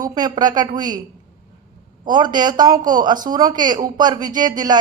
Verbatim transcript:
रूप में प्रकट हुई और देवताओं को असुरों के ऊपर विजय दिलाई।